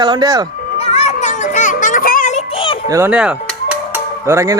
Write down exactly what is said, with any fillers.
Ondel. Tangan saya licin. Ondel, ondel. Dorongin.